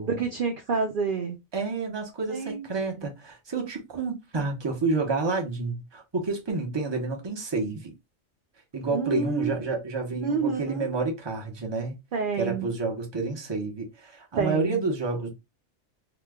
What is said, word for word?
Do que tinha que fazer. É, nas coisas Gente. secretas. Se eu te contar que eu fui jogar Aladdin, porque o Super Nintendo ele não tem save. Igual o Play um já, Hum, já, já veio com aquele uhum, memory card, né? Que era para tem, os jogos terem save. A maioria tem. dos jogos